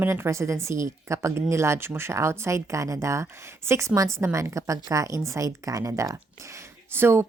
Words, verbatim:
permanent residency kapag nilodge mo siya outside Canada, six months naman kapag ka inside Canada. So,